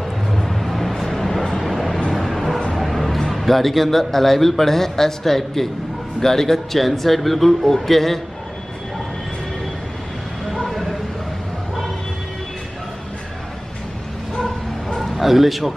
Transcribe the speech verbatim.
गाड़ी के अंदर अलॉय व्हील पड़े हैं एस टाइप के। गाड़ी का चैन साइड बिल्कुल ओके है। अगले शॉक